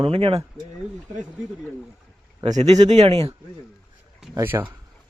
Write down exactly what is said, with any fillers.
ਉਹਨੂੰ ਨਹੀਂ ਜਾਣਾ, ਇਹ ਇਸ ਤਰ੍ਹਾਂ ਸਿੱਧੀ ਤੁਰੀ ਜਾਣੀ, ਸਿੱਧੀ ਸਿੱਧੀ ਜਾਣੀ ਆ। ਅੱਛਾ